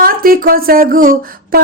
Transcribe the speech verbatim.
Aarti కొసగు